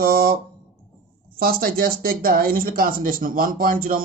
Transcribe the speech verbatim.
So first I just take the initial concentration one point zero